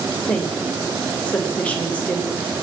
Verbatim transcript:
think that the fission is different.